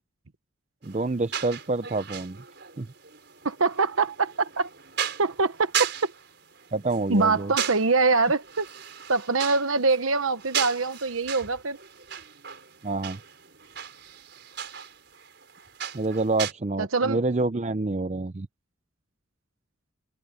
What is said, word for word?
Don't disturb पर था phone. खत्म हो गया। बात तो सही है यार, सपने में उसने देख लिया मैं ऑफिस आ गया हूँ तो यही होगा फिर। हाँ चलो आप सुनाओ। तो चलो मेरे जोक लैंड नहीं हो रहे हैं।